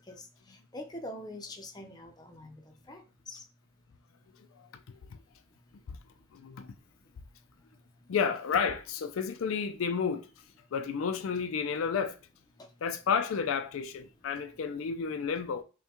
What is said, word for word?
because they could always just hang out online without friends. Yeah, right. So physically they moved, but emotionally they never left. That's partial adaptation, and it can leave you in limbo.